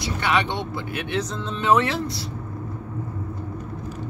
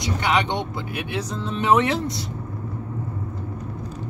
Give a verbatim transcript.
Chicago, but it is in the millions.